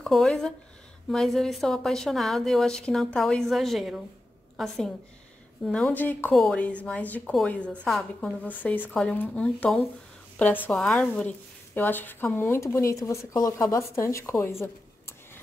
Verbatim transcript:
coisa, mas eu estou apaixonada e eu acho que Natal é exagero. Assim, não de cores, mas de coisas, sabe? Quando você escolhe um, um tom pra sua árvore, eu acho que fica muito bonito você colocar bastante coisa.